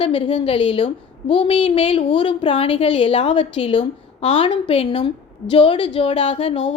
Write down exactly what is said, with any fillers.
சப்த மிருகங்களிலும் பூமியின் மேல் ஊறும் பிராணிகள் எல்லாவற்றிலும் ஆணும் பெண்ணும் ஜோடு ஜோடாக நோவா